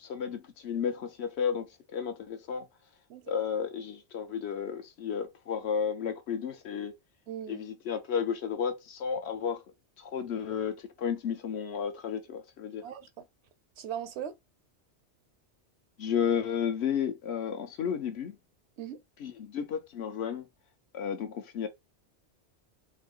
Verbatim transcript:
sommet de plus de six mille mètres aussi à faire, donc c'est quand même intéressant. Okay. Euh, et j'ai envie de aussi euh, pouvoir euh, me la couler douce et, mm. et visiter un peu à gauche à droite sans avoir trop de euh, checkpoints mis sur mon euh, trajet, tu vois ce que je veux dire. Ouais, je crois. Tu vas en solo? Je vais euh, en solo au début, mm-hmm. puis j'ai deux potes qui me rejoignent, euh, donc on finit